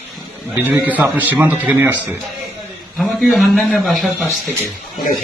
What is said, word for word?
BJP কিছু আপনার সীমান্ত থেকে নিয়ে আসছে? আমাকে হান্নানের বাসার পাশ থেকে